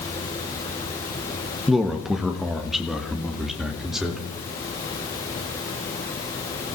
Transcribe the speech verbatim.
Laura put her arms about her mother's neck and said,